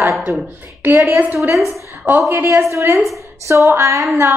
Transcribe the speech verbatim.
part two. Clear, dear students? Okay, dear students. So I am now